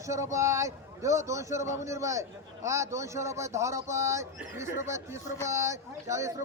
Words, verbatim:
दोनशे रुपये देऊ दोनशे रुपये मुनीर भाई हा दोनशे रुपये दहा रुपये वीस रुपये तीस रुपये चाळीस रुपये